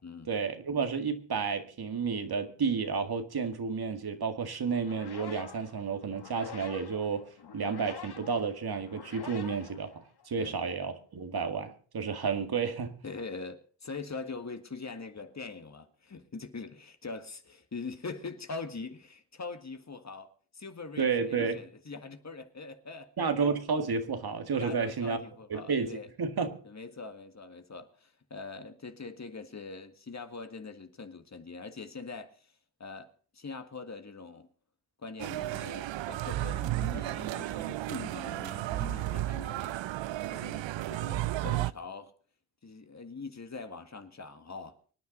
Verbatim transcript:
嗯。对，如果是一百平米的地，然后建筑面积包括室内面积有两三层楼，可能加起来也就两百平不到的这样一个居住面积的话，最少也要五百万，就是很贵。呃，所以说就会出现那个电影嘛，就是叫呃超级超级富豪 （super rich 对对，nation） 亚洲人，亚洲超级富豪就是亚洲超在新加坡级富豪，为背景。对，没错没错没错，呃，这这这个是新加坡真的是寸土寸金，而且现在呃新加坡的这种关键是它的这个特色是什么呢？潮就是呃一直在往上涨哈、